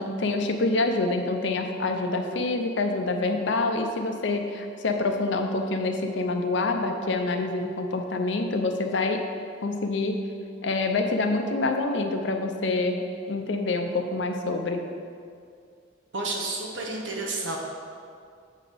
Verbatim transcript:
tem os tipos de ajuda, então tem a ajuda física, ajuda verbal, e se você se aprofundar um pouquinho nesse tema do A B A, que é a análise do comportamento, você vai conseguir, é, vai te dar muito embasamento para você entender um pouco mais sobre. Poxa, super interessante.